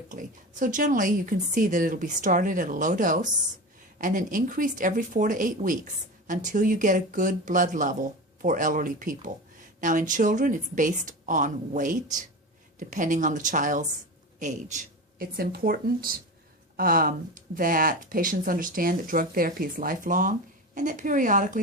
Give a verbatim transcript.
So generally you can see that it'll be started at a low dose and then increased every four to eight weeks until you get a good blood level for elderly people. Now in children it's based on weight depending on the child's age. It's important um, that patients understand that drug therapy is lifelong and that periodically